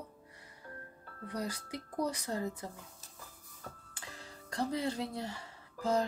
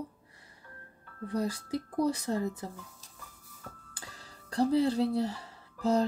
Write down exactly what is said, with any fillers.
vairs tikko saredzami. Kamēr viņa pār